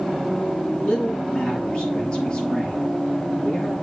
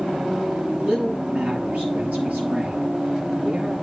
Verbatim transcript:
little matters, friends, we spray. We are